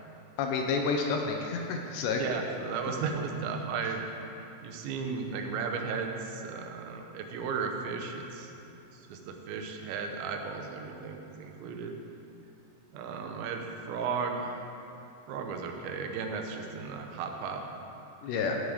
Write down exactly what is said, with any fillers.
I mean, they waste nothing. So Yeah, so that was that was tough. I you've seen like rabbit heads. Uh, if you order a fish, it's it's just the fish head, eyeballs, and everything. It's included. Um, I had frog. Frog was okay. Again, that's just in the hot pot. yeah.